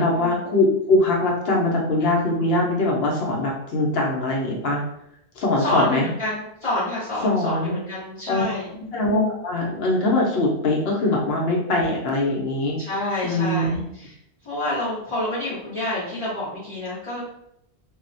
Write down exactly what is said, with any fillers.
แบบว่าครู ครูพักรักจำมาจากคุณย่า คือคุณย่าไม่ได้แบบว่าสอนแบบจริงจัง อะไรอย่างงี้เปล่า? สอน สอนไหม? สอนอยู่เหมือนกัน สอนค่ะ สอสอน สอนน อยู่เหมือนกัน ใอช๋อ ่ แสดงว่าแบบว่า เออ ถ้าเกิดสูตรเป๊ะ ก็คือแบบว่าไม่แปลก อะไรอย่างงี้ ใอืช่ ม ๆ เพราะว่าเรา พอเราไม่ได้อยู่กับคุณย่า อย่างที่เราบอกเมื่อกี้นะ ก็